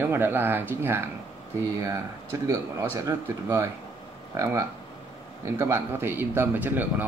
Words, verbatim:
Nếu mà đã là hàng chính hãng thì chất lượng của nó sẽ rất tuyệt vời, phải không ạ? Nên các bạn có thể yên tâm về chất lượng của nó.